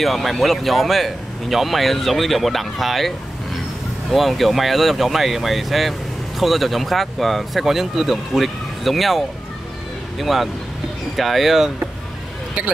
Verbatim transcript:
Khi mà mày muốn lập nhóm ấy thì nhóm mày giống như kiểu một đảng phái ấy. Đúng không? Kiểu mày gia nhập nhóm này mày sẽ không gia nhập nhóm khác và sẽ có những tư tưởng thù địch giống nhau. Nhưng mà cái